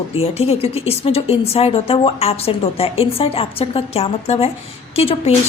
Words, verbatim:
होती है, ठीक है, क्योंकि इसमें जो इनसाइड होता है वो एब्सेंट होता है। इनसाइड एब्सेंट का क्या मतलब है कि जो पेज